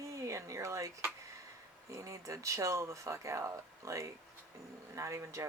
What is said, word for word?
and you're like, you need to chill the fuck out. Like, not even joking.